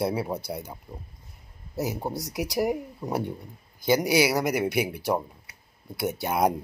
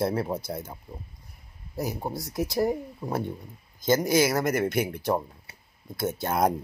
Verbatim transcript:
ใจไม่พอใจดับลงได้เห็นความรู้สึกเฉยๆของมันอยู่เห็นเองนะไม่ได้ไปเพ่งไปจ้องนะมันเกิดญาณ